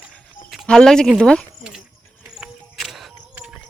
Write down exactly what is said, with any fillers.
ভালো লাগছে কিন্তু বল।